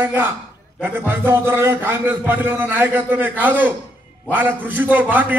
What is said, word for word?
గత పది సంవత్సరాలుగా కాంగ్రెస్ పార్టీలో ఉన్న నాయకత్వమే కాదు, వాళ్ళ కృషితో పాటు